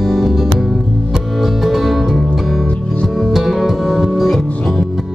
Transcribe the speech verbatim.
(no speech)